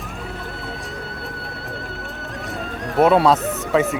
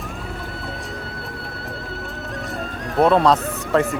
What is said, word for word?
বড় মাছ পাইছি